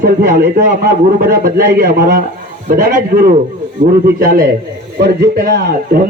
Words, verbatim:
ચાલે તો અમારા ગુરુ બધા બદલાઈ ગયા, અમારા બધાના જ ગુરુ ગુરુથી ચાલે, પણ જે પેલા